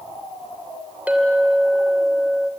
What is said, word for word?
(no speech)